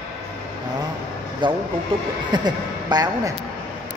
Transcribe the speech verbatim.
Đó, gấu cấu trúc báo nè,